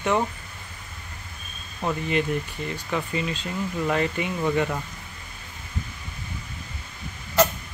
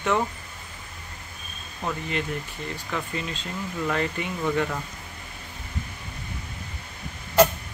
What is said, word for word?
तो और ये देखिए इसका फिनिशिंग, लाइटिंग वगैरह।